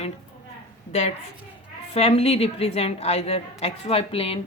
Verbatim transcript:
that family represent either xy plane